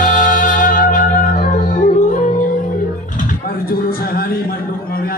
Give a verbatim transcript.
Para juru sehari manduk